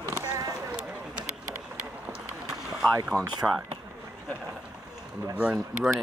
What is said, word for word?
Icons track. The run, running.